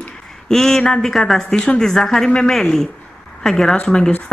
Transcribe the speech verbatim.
ή να αντικαταστήσουν τη ζάχαρη με μέλι. Θα κεράσουμε και